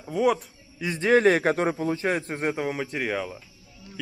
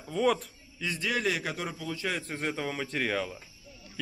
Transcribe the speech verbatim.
Вот изделие, которое получается из этого материала.